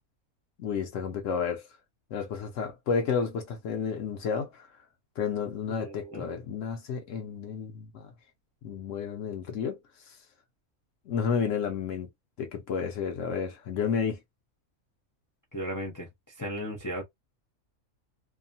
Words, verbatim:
Uy, está complicado. A ver, la respuesta está, puede que la respuesta esté en el enunciado, pero no, no la detecto. A ver, nace en el mar, muere en el río. No se me viene a la mente qué puede ser. A ver, ayúdame ahí. Claramente, está en el enunciado.